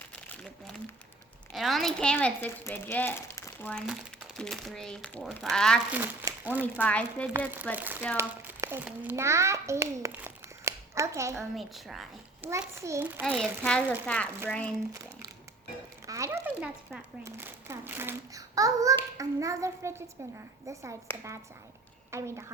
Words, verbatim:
It only came with six fidget. One, two, three, four, five. Actually, only five fidgets, but still. It's not eight. Okay. Let me try. Let's see. Hey, it has a fat brain thing. I don't think that's fat brain. Fat brain. Oh, look, another fidget spinner. This side's the bad side. I mean the hard